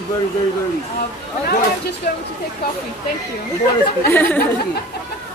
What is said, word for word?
Very, very, very easy. Uh, for now I'm just going to take coffee. Thank you.